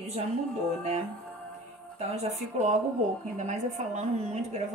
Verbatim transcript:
Já mudou, né? Então eu já fico logo rouca, ainda mais eu falando muito, gravando.